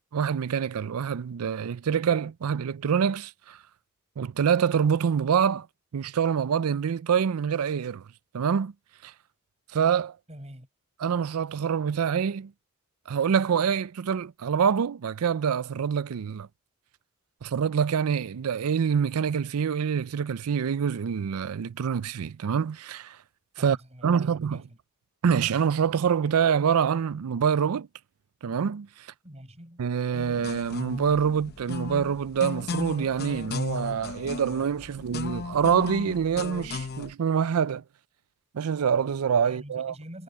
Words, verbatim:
واحد ميكانيكال، واحد الكتريكال، واحد الكترونيكس، والتلاتة تربطهم ببعض ويشتغلوا مع بعض ان ريل تايم من غير اي ايرورز. تمام. فانا جميل. مشروع التخرج بتاعي هقول لك هو ايه توتال على بعضه، بعد كده ابدا افرد لك ال... افرد لك يعني ده ايه الميكانيكال فيه وايه الالكتريكال فيه وايه جزء الالكترونيكس فيه. تمام. فانا خلاص جميل، مشروع بإذن الله التخرج- كده. ماشي، انا مشروع التخرج بتاعي عبارة عن موبايل روبوت. تمام. ماشي. آه، موبايل روبوت، الموبايل روبوت ده مفروض يعني ان هو يقدر انه يمشي في الاراضي اللي هي مش مش ممهدة، ماشي زي اراضي زراعية. أراضي خارجية مثلا.